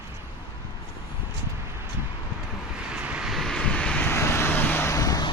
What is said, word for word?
(no speech)